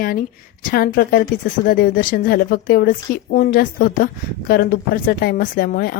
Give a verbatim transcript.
आणि छान प्रकारे तिचं सुद्धा देवदर्शन झालं. फक्त एवढंच की ऊन जास्त होतं कारण दुपारचा टाईम असल्यामुळे.